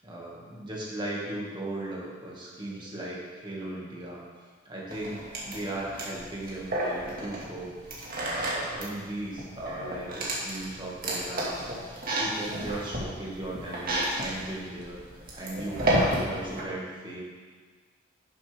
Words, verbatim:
Uh, just like you told, uh, schemes like Halo India, I think they are helping young talent to grow uh, in these uh, like schemes or programs. You can just showcase your talent and win there, and you cannot also get fake.